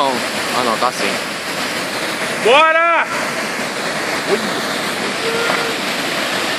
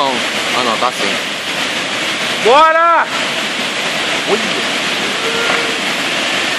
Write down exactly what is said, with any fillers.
Não. Ah não, tá sim. Bora! Ui.